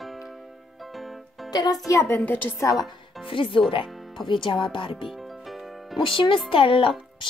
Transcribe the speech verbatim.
Teraz ja będę czesała fryzurę, powiedziała Barbie. Musimy, Stello,